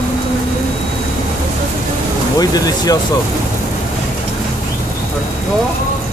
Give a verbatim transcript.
Muy delicioso.